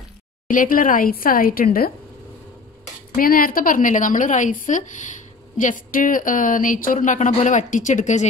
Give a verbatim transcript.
ഇതിലേക്കുള്ള റൈസ് ആയിട്ടുണ്ട്. അപ്പം ഞാൻ നേരത്തെ പറഞ്ഞില്ലേ, നമ്മൾ റൈസ് ജസ്റ്റ് നെയ്ച്ചോറ് ഉണ്ടാക്കണ പോലെ വറ്റിച്ചെടുക്കുക ചെയ്യുക.